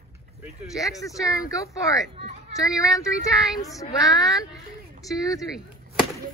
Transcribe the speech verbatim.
Jax's turn. Go for it. Turn you around three times. One, two, three.